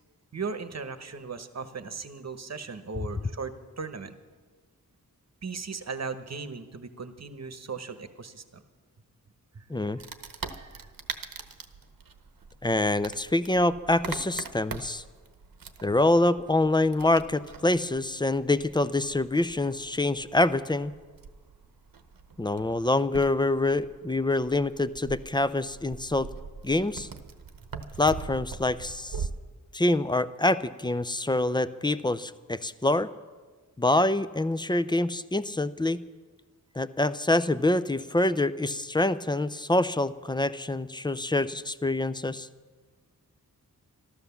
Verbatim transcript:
Your interaction was often a single session or short tournament. P Cs allowed gaming to be continuous social ecosystem. Mm. And speaking of ecosystems, the role of online marketplaces and digital distributions changed everything. No longer were we, we were limited to the cafes insult games. Platforms like Steam or Epic Games Store let people s- explore, buy, and share games instantly. That accessibility further strengthens social connection through shared experiences.